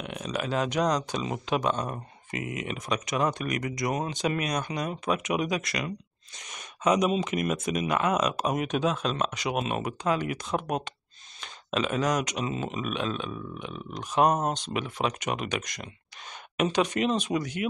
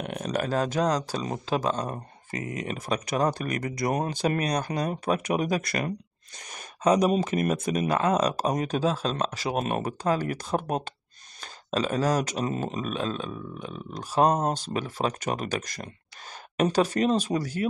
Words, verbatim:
العلاجات المتبعة في الفراكشرات اللي بالجو نسميها احنا fracture reduction. هذا ممكن يمثل لنا عائق أو يتداخل مع شغلنا، وبالتالي يتخربط العلاج الخاص بالفراكشر ريدكشن. Interference with healing